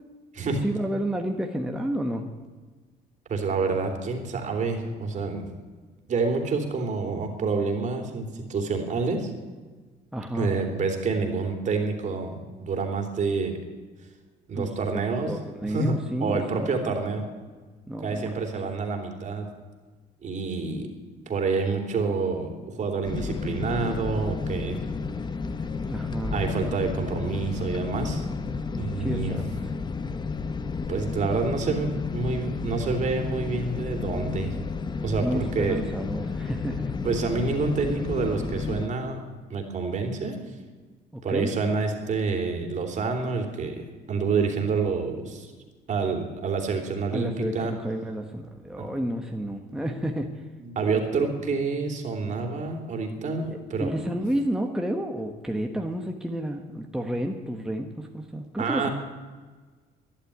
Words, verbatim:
¿Sí va a haber una limpia general o no? Pues la verdad, quién sabe. O sea, ya hay muchos como problemas institucionales. Ajá. Eh, ves que ningún técnico dura más de dos Un torneos torneo, o sí, el propio exacto. torneo. Casi No. siempre se van a la mitad y por ahí hay mucho jugador indisciplinado, que Ajá. hay falta de compromiso y demás. Sí, Y exacto. pues la verdad no se ve muy, no se ve muy bien de dónde. O sea, Muy porque esperanzador. pues a mí ningún técnico de los que suena me convence. Ok. Por ahí suena este Lozano, el que anduvo dirigiendo a los, al- a la selección A la selección olímpica. Jaime Lozano. Ay, no sé, no. Había otro que sonaba ahorita, El de San pero... Luis, ¿no? Creo. O Querétaro, no sé quién era. El Torrent, Torrent, no sé cómo se llama. Creo que era ese. Ah,